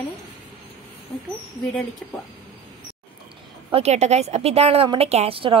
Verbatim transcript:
നമുക്ക് വീഡിയോയിലേക്ക് പോവാം. ഓക്കെ കേട്ടോ ഗൈസ്, അപ്പോൾ ഇതാണ് നമ്മുടെ കാസ്റ്റർ